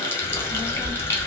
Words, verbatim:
Bye.